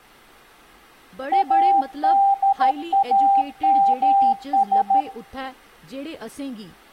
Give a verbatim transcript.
बड़े बड़े मतलब हाईली एजुकेटड जेह्ड़े टीचर्स लब्भे उत्थै जेह्ड़े असेंगी